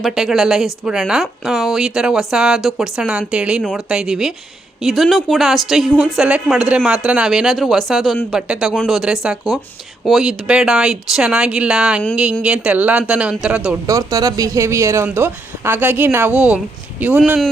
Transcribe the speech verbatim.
ಬಟ್ಟೆಗಳೆಲ್ಲ ಎಸ್ಬಿಡೋಣ, ಈ ಥರ ಹೊಸದು ಕೊಡ್ಸೋಣ ಅಂತೇಳಿ ನೋಡ್ತಾ ಇದ್ದೀವಿ. ಇದನ್ನು ಕೂಡ ಅಷ್ಟೇ, ಇವನು ಸೆಲೆಕ್ಟ್ ಮಾಡಿದ್ರೆ ಮಾತ್ರ ನಾವೇನಾದರೂ ಹೊಸದೊಂದು ಬಟ್ಟೆ ತೊಗೊಂಡು ಹೋದರೆ ಸಾಕು, ಓ ಇದು ಬೇಡ, ಇದು ಚೆನ್ನಾಗಿಲ್ಲ, ಹಂಗೆ ಹಿಂಗೆ ಅಂತೆಲ್ಲ ಅಂತಾನೆ ಒಂಥರ ದೊಡ್ಡವ್ರ ಥರ ಬಿಹೇವಿಯರ್ ಒಂದು. ಹಾಗಾಗಿ ನಾವು ಇವನು